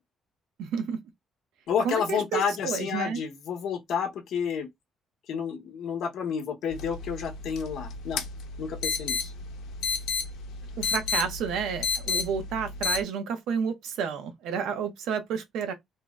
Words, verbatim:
Ou aquela Muitas vontade, pessoas, assim, ah, né. de vou voltar porque que não não dá pra mim, vou perder o que eu já tenho lá. Não, nunca pensei nisso. O fracasso, né, o voltar atrás nunca foi uma opção, era a opção é prosperar.